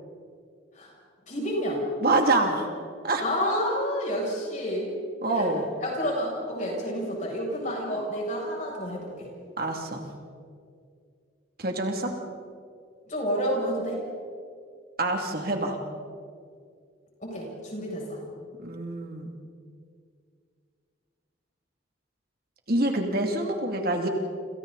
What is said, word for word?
비빔면. 맞아. 아 역시. 어. 야 그러면 오케이 재밌었다. 이거 끝나 이거 내가 하나 더 해볼게. 알았어. 결정했어? 좀 어려운 거 해도 돼? 알았어 해봐. 오케이 준비됐어. 음. 이게 근데 스무고개가